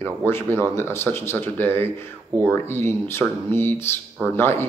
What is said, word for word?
you know, worshiping on the, uh, such and such a day, or eating certain meats, or not eating